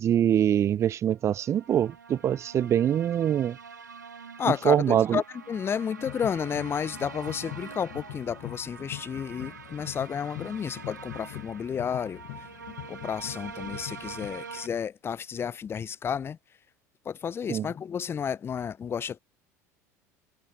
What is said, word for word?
de investimento assim, pô, tu pode ser bem Ah, cara, informado. dois K não é muita grana, né? Mas dá pra você brincar um pouquinho, dá pra você investir e começar a ganhar uma graninha. Você pode comprar fundo imobiliário, comprar ação também, se você quiser, quiser, tá, se quiser a fim de arriscar, né? Pode fazer isso. Mas Sim. como você não é, não é, não gosta